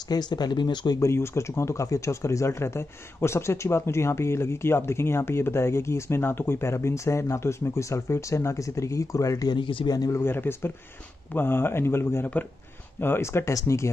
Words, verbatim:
है, इससे पहले भी मैं इसको एक बार यूज़ कर चुका हूँ, तो काफ़ी अच्छा उसका रिजल्ट रहता है। और सबसे अच्छी बात मुझे यहाँ पे ये लगी कि आप देखेंगे यहाँ पे ये बताया गया कि इसमें ना तो कोई पैराबिन्स है, ना तो इसमें कोई सल्फेट्स है, ना किसी तरीके की क्रुएल्टी, यानी किसी भी एनिमल वगैरह पे इस पर एनिमल वगैरह पर इसका टेस्ट नहीं किया